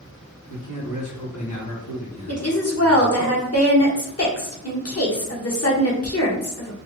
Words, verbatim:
We can't risk opening out our food again. It is as well to have bayonets fixed in case of the sudden appearance of a